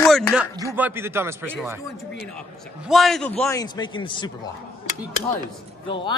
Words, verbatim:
You are not. You might be the dumbest person alive. It is going to be an upset. Why are the Lions making the Super Bowl? Because the Lions.